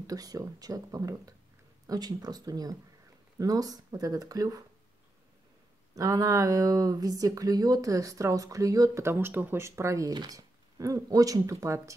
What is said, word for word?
то все, человек помрет. Очень просто у нее нос, вот этот клюв. Она везде клюет, страус клюет, потому что он хочет проверить. Ну, очень тупая птица.